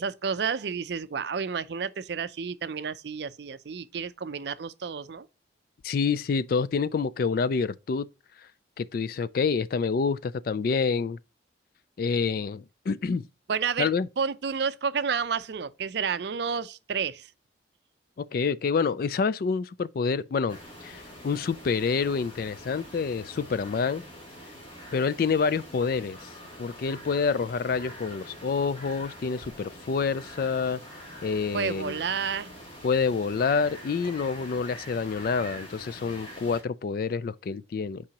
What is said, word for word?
esas cosas y dices, wow, imagínate ser así, también así, así, así, y quieres combinarlos todos, ¿no? Sí, sí, todos tienen como que una virtud que tú dices, ok, esta me gusta, esta también. eh, Bueno, a Tal ver, vez. pon tú, no escojas nada más uno, ¿qué serán? Unos tres. Ok, ok, bueno, ¿y sabes un superpoder? Bueno, un superhéroe interesante, es Superman, pero él tiene varios poderes, porque él puede arrojar rayos con los ojos, tiene super fuerza, Puede volar. puede volar y no, no le hace daño nada. Entonces son cuatro poderes los que él tiene.